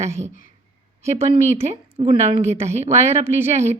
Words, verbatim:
आहे. हे पण मी इथे गुंडाळून घेत आहे. वायर आपली जी आहे